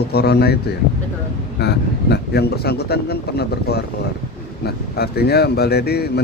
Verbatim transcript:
corona itu ya. Betul. Nah, nah yang bersangkutan kan pernah berkoar-koar. Nah, artinya Mbak Lady